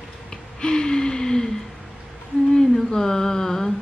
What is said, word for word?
Ay, nako.